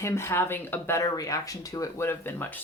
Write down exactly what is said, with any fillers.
him having a better reaction to it would have been much